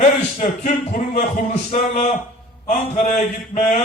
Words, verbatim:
Her işte tüm kurum ve kuruluşlarla Ankara'ya gitmeye